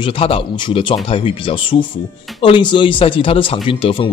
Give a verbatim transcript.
就是他打无球的状态会比较舒服。二零一二赛季他的场均得分